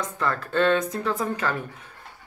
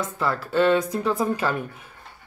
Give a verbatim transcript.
Teraz tak, z tymi pracownikami.